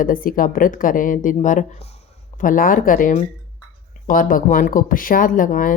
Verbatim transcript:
एकादशी का व्रत करें, दिन भर फलाहार करें और भगवान को प्रसाद लगाएं।